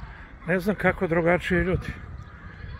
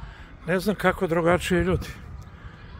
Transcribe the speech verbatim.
Ne znam kako drugačije ljudi.